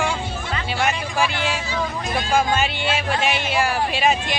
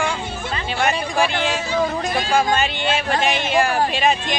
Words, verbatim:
ને વાતો કરીએ, ગપ્પા મારીએ, બધા ભેરા થયા.